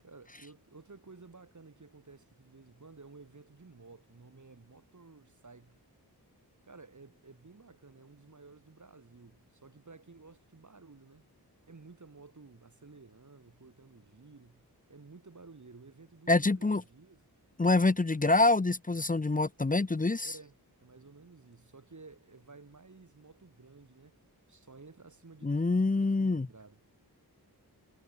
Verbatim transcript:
Cara, e outra coisa bacana que acontece aqui de vez em quando é um evento de moto. O nome é Motorcycle. Cara, é, é bem bacana, é um dos maiores do Brasil. Só que pra quem gosta de barulho, né? É muita moto acelerando, cortando giro. É muita barulheira. O evento dura É uns tipo três um, dias. um evento de grau, de exposição de moto também, tudo isso? É, é mais ou menos isso. Só que é, é- vai mais moto grande, né? Só entra acima de duzentos Hum, cilindrada.